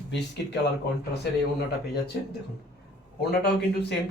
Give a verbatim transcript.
Biscuit colour কন্ট্রাস্টের এই ওড়নাটা পেয়ে যাচ্ছেন। দেখুন ওড়নাটাও কিন্তু সেম